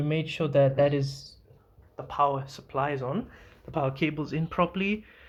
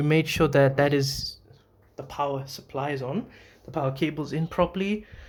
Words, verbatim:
made sure that that is the power supply is on, the power cable's in properly.